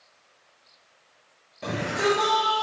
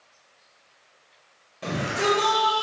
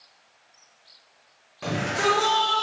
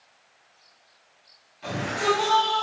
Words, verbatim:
Come on!